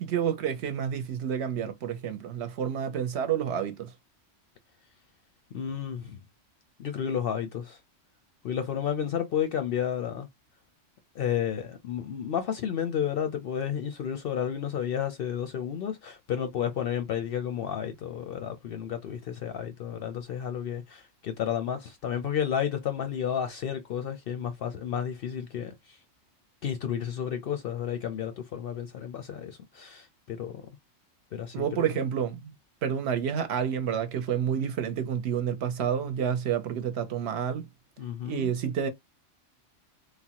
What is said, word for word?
¿Y qué vos crees que es más difícil de cambiar, por ejemplo? ¿La forma de pensar o los hábitos? Mm, yo creo que los hábitos. Porque la forma de pensar puede cambiar ah, eh, m- más fácilmente, ¿verdad? Te puedes instruir sobre algo que no sabías hace dos segundos, pero no puedes poner en práctica como hábito, ¿verdad? Porque nunca tuviste ese hábito, ¿verdad? Entonces es algo que, que tarda más. También porque el hábito está más ligado a hacer cosas que es más fácil, más difícil que, que instruirse sobre cosas, ¿verdad? Y cambiar tu forma de pensar en base a eso. Pero, pero así Vos, por creo que... ejemplo, perdonarías a alguien, ¿verdad? Que fue muy diferente contigo en el pasado, ya sea porque te trató mal, Ujú. y si te